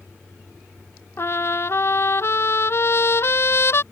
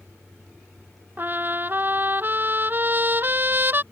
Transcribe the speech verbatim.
(no speech)